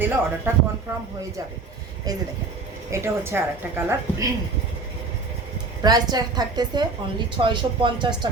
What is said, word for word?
দিলে অর্ডারটা কনফার্ম হয়ে যাবে। এই যে দেখেন এটা হচ্ছে আর একটা কালার। প্রাইসটা থাকতেছে অনলি ছয়শো পঞ্চাশ টাকা।